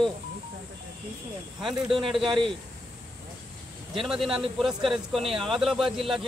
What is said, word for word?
హండ్రీ డూనెట్ గారి జన్మదినాన్ని పురస్కరించుకొని ఆదిలాబాద్ జిల్లా